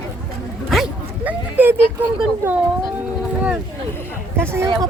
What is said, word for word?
Ay! Baby ko, ang ganda. Kasi yung